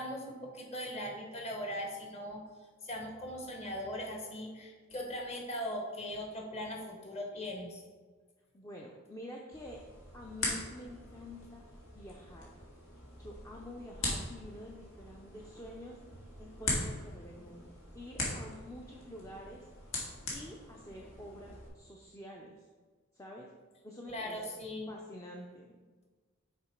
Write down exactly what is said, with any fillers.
un poquito del ámbito laboral, sino seamos como soñadores, así, ¿qué otra meta o qué otro plan a futuro tienes? Bueno, mira que a mí me encanta viajar. Yo amo viajar y uno de mis grandes sueños es poder recorrer el mundo, ir a muchos lugares y hacer obras sociales, ¿sabes? Eso me Claro, parece sí. fascinante.